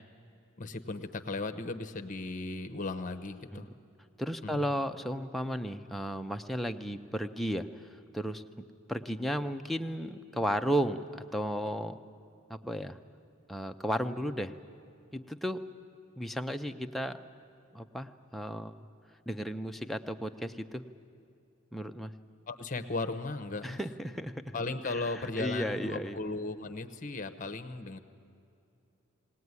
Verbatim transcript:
Meskipun kita kelewat juga bisa diulang lagi gitu. Mhm. Terus Mhm. kalau seumpama nih, eee, Masnya lagi pergi ya, terus perginya mungkin ke warung atau apa ya, eee, ke warung dulu deh. Itu tuh bisa nggak sih kita apa, eee, dengerin musik atau podcast gitu menurut Mas? Kalau misalnya ke warung mah enggak, Mas. Paling kalau Iya perjalanan iya dua iya. puluh menit sih ya paling denge